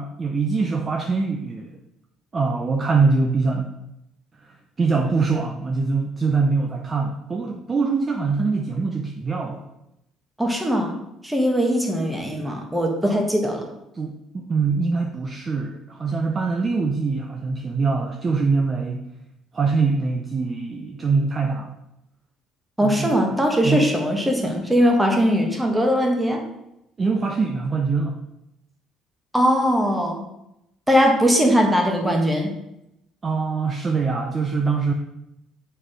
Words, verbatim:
有一季是华晨宇，啊、呃，我看的就比较比较不爽，我就就就再没有再看了。不过不过中间好像他那个节目就停掉了。哦，是吗？是因为疫情的原因吗？我不太记得了。不，嗯，应该不是，好像是办了六季，好像停掉了，就是因为华晨宇那一季争议太大了。哦，是吗？当时是什么事情？是因为华晨宇唱歌的问题？因为华晨宇拿冠军了。哦，大家不信他拿这个冠军。哦，是的呀，就是当时